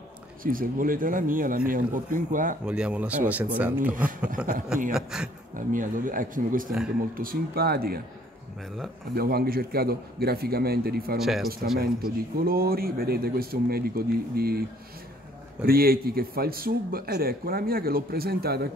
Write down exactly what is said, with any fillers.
Sì, se volete la mia, la mia è un po' più in qua. Vogliamo la sua, ecco, senz'altro. La, la mia, la mia dove, ecco, questa è anche molto simpatica. Bella. Abbiamo anche cercato graficamente di fare certo, un accostamento certo. di colori. Vedete, questo è un medico di, di Rieti che fa il sub, ed ecco la mia che l'ho presentata